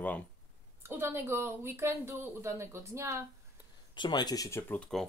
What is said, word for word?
Wam udanego weekendu, udanego dnia. Trzymajcie się cieplutko.